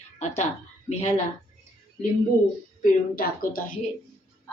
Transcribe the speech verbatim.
आता मी ह्याला लिंबू पिळून टाकत आहे.